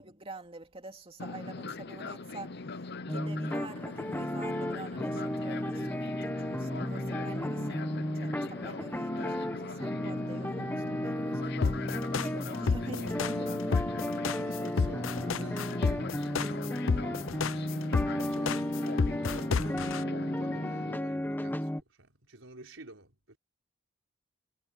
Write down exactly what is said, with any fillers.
più grande, perché adesso hai la consapevolezza che devi farlo, che puoi farlo, però non riesci a trovare il strumento giusto. Forse è quello che si cioè, sta bello che si rapporta io non sto bene così. Ci sono riuscito